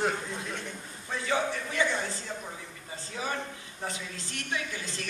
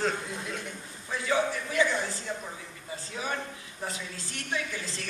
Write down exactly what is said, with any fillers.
Pues yo muy agradecida por la invitación, las felicito y que les siga.